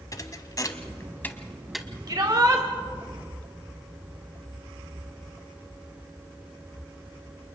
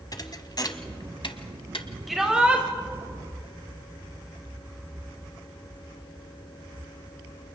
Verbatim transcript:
Get off!